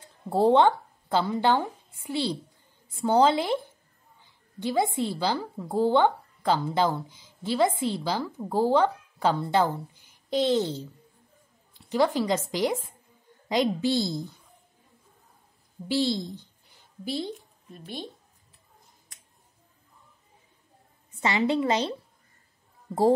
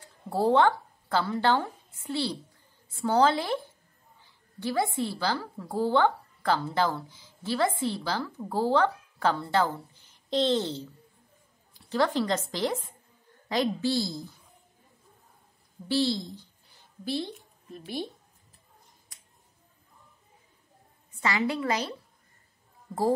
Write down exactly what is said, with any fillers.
Go up, come down, sleep. Small a, give a sebum, go up, come down. Give a sebum, go up, come down. A, give a finger space. Write B. B. B will be standing line. Go